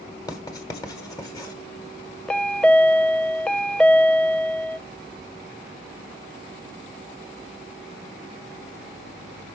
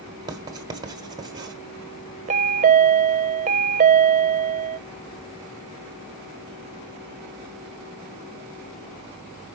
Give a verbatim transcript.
(no speech)